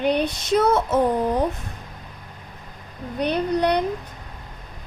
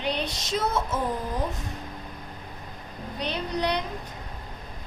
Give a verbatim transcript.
ratio of wavelength